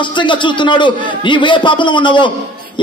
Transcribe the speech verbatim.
స్పష్టంగా చూస్తున్నాడు. నీవే పాపంలో ఉన్నావో